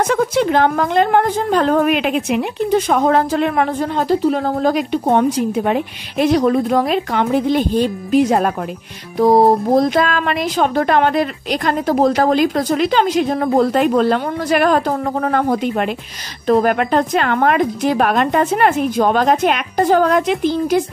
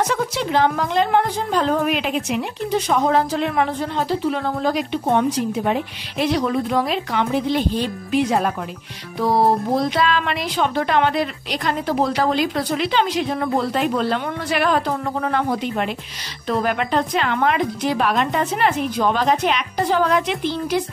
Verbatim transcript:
আশা করছি গ্রাম বাংলার মানুষজন ভালোভাবে এটাকে চেনে, কিন্তু শহরাঞ্চলের মানুষজন হয়তো তুলনামূলক একটু কম চিনতে পারে। এই যে হলুদ রঙের, কামড়ে দিলে হেভি জ্বালা করে। তো বলতা মানে শব্দটা আমাদের এখানে তো বলতা বলেই প্রচলিত, আমি সেই জন্য বলতাই বললাম, অন্য জায়গায় হয়তো অন্য কোনো নাম হতেই পারে। তো ব্যাপারটা হচ্ছে, আমার যে বাগানটা আছে না, সেই জবা গাছে, একটা জবা গাছে তিনটে